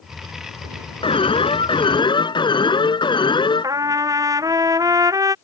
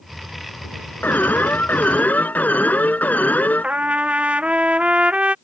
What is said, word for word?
(no speech)